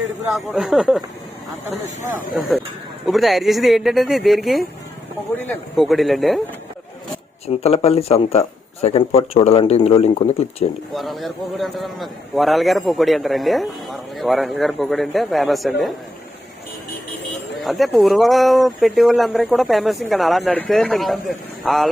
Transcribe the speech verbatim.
ఇప్పుడు తయారు చేసేది ఏంటంటే దేనికి? పొగడిలండి. చింతలపల్లి సంత సెకండ్ పార్ట్ చూడాలంటే ఇందులో లింక్ ఉంది, క్లిక్ చేయండి. వరాల గారి పొగడి అంటారండి. వరాల గారి పొగడి అంటే ఫేమస్ అండి. అంటే పూర్వం పెట్టి వాళ్ళందరికీ కూడా ఫేమస్. ఇంకా అలా నడిపేయండి ఇంకా.